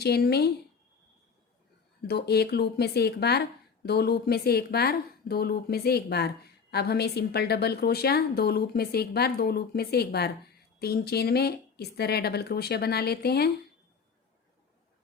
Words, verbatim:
Chain में, दो एक लूप में से एक बार, दो लूप में से एक बार, दो लूप में से एक बार। अब हमें सिंपल डबल क्रोशिया, दो लूप में से एक बार, दो लूप में से एक बार, तीन चेन में इस तरह डबल क्रोशिया बना लेते हैं।